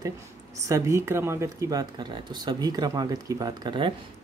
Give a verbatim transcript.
सभी क्रमागत की बात कर रहा है, तो सभी क्रमागत की बात कर रहा है